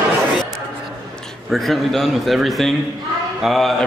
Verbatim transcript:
We're currently done with everything. Uh,